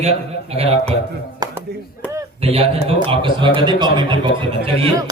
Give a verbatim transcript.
अगर आप तैयार हैं तो आपका स्वागत है कमेंट्री बॉक्स में। चलिए